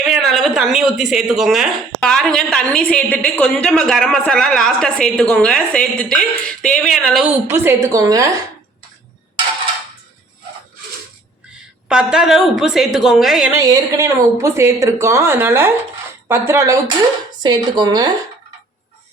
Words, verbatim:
தேவையான அளவு தண்ணி ஊற்றி சேர்த்துக்கோங்க. பாருங்க, தண்ணி சேர்த்துட்டு கொஞ்சமாக கரம் மசாலா லாஸ்ட்டாக சேர்த்துக்கோங்க. சேர்த்துட்டு தேவையான அளவு உப்பு சேர்த்துக்கோங்க. பத்தாத உப்பு சேர்த்துக்கோங்க. ஏன்னா ஏற்கனவே நம்ம உப்பு சேர்த்துருக்கோம், அதனால் பத்துற அளவுக்கு சேர்த்துக்கோங்க.